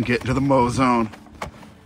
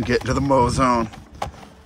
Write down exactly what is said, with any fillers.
Get into the mow zone.